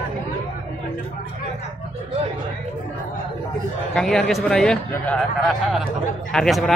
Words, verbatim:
Kang, iya harga seberapa ya? Harga seberapa?